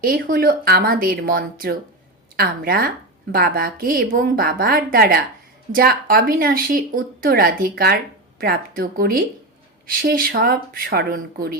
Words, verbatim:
এ হলো আমাদের মন্ত্র। আমরা বাবাকে এবং বাবার দ্বারা যা অবিনাশী উত্তরাধিকার প্রাপ্ত করি সে সব স্মরণ করি।